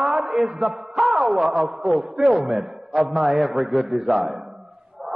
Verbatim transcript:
God is the power of fulfillment of my every good desire.